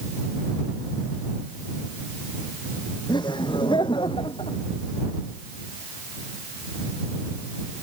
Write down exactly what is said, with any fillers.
(no speech)